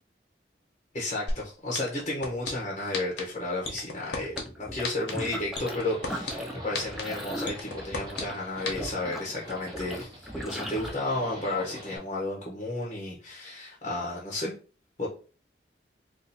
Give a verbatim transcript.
Exacto. O sea, yo tengo muchas ganas de verte fuera de la oficina. Eh, no quiero ser muy directo, pero me parece muy hermoso y tipo tenía muchas ganas de saber exactamente qué cosas te gustaban para ver si teníamos algo en común y ah, no sé.